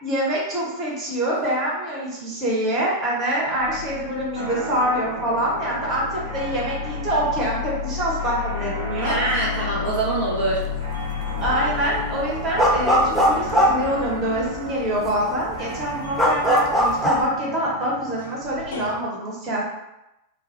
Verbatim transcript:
Yemek çok seçiyor, beğenmiyor hiçbir şeyi. Hani her şey böyle midesi ağrıyor falan. Yani Antep'te yemek yiyince okey, Antep dışı asla kabul etmiyor. Ha, tamam, o zaman olur. Aynen, o yüzden e, çok böyle sinir oluyorum, dövesim geliyor bazen. Geçen gün o kadar on iki tabak yedi, hatta üzerine söyleyeyim, inanmadım nasıl yani.